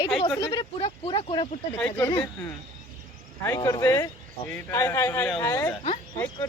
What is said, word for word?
ଏଠି ବସିଲେ ପରେ ପୁରା ପୁରା କୋରାପୁଟଟା ଦେଖାଯାଏ ନା। ହାଇ कर दे हाय हाय हाय हाय हाय कर